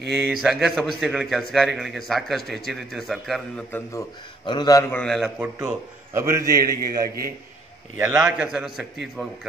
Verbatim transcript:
ಈ ಸಂಘ ಸಂಸ್ಥೆಗಳ ಕೆಲಸ ಕಾರ್ಯಗಳಿಗೆ ಸಾಕಷ್ಟು ಹೆಚ್ಚಿನ ರೀತಿಯ ಸರ್ಕಾರದಿಂದ ತಂದು ಅನುದಾನಗಳನ್ನೆಲ್ಲ ಕೊಟ್ಟು ಅಭಿವೃದ್ಧಿ ಏಳಿಗೆಗಾಗಿ ಎಲ್ಲ ಕೆಲಸನೂ ಶಕ್ತಿಯುತವಾಗಿ